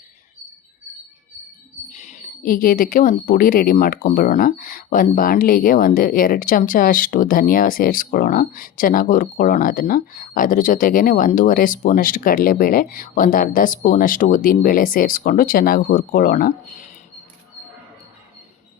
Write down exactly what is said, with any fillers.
ಈಗ ಇದಕ್ಕೆ ಒಂದು ಪುಡಿ ರೆಡಿ ಮಾಡ್ಕೊಂಬಿಡೋಣ. ಒಂದು ಬಾಣಲಿಗೆ ಒಂದು ಎರಡು ಚಮಚ ಅಷ್ಟು ಧನಿಯಾ ಸೇರಿಸ್ಕೊಳ್ಳೋಣ, ಚೆನ್ನಾಗಿ ಹುರ್ಕೊಳ್ಳೋಣ ಅದನ್ನು. ಅದ್ರ ಜೊತೆಗೇ ಒಂದೂವರೆ ಸ್ಪೂನಷ್ಟು ಕಡಲೆಬೇಳೆ, ಒಂದು ಅರ್ಧ ಸ್ಪೂನಷ್ಟು ಉದ್ದಿನಬೇಳೆ ಸೇರಿಸ್ಕೊಂಡು ಚೆನ್ನಾಗಿ ಹುರ್ಕೊಳ್ಳೋಣ.